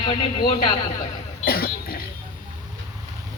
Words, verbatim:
આપણને વોટ આપવું પડે.